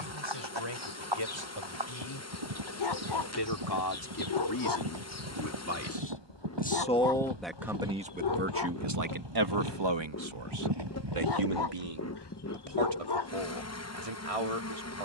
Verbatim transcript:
Ulysses drank with the gifts of the bee. Bitter gods give reason with vice. The soul that accompanies with virtue is like an ever-flowing source. The human being, part of the whole, as an hour is part